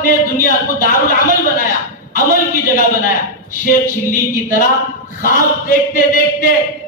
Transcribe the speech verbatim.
ने दुनिया को दारुल अमल बनाया, अमल की जगह बनाया। शेख चिल्ली की तरह ख्वाब देखते देखते